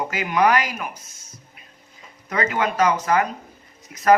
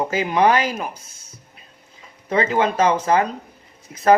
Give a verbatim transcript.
Okay, minus thirty-one thousand six hundred